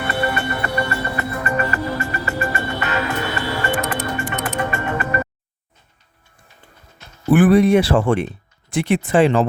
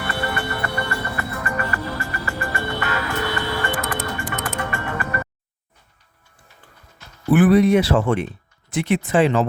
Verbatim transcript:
উলুবেড়িয়া শহরে চিকিৎসায় নব